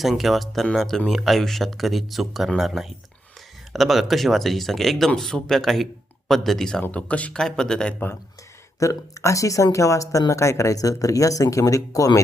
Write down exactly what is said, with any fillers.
संख्या वाचताना तुम्ही आयुष्यात कधीच चूक करणार नाहीत. आता बघा कशी वाचायची ही संख्या, एकदम सोप्या काही पद्धती सांगतो. कशी काय पद्धत आहेत पहा. तर अशी संख्या वाचताना काय करायचं, तर या संख्येमध्ये कॉमे